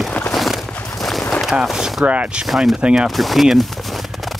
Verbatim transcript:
half scratch kind of thing after peeing.